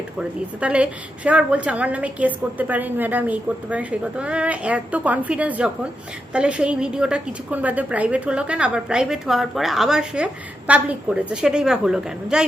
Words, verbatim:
করে দিয়েছে। তাহলে সে আবার বলছে আমার নামে কেস করতে পারেন ম্যাডাম, এই করতে পারেন সেই করতে পারেন, এত কনফিডেন্স যখন, তাহলে সেই ভিডিওটা কিছুক্ষণ বাদে প্রাইভেট হলো কেন, আবার প্রাইভেট হওয়ার পরে আবার সে পাবলিক করেছে, সেটাই বা হলো কেন? যাই